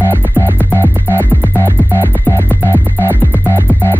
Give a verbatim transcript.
(no speech)